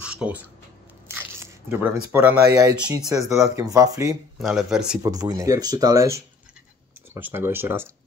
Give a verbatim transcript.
Sztos. Dobra, więc pora na jajecznicę z dodatkiem wafli, ale w wersji podwójnej. Pierwszy talerz. Smacznego jeszcze raz.